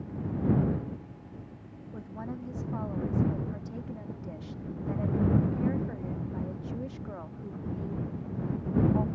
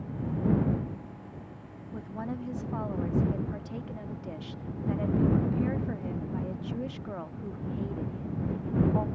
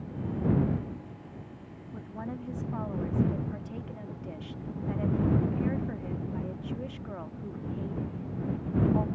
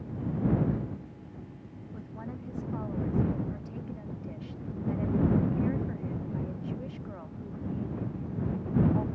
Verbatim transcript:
with one of his followers, he had partaken of a dish that had been prepared for him by a Jewish girl who hated him.